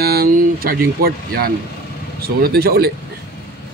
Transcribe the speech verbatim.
ng charging port. Yan. So natin siya uli.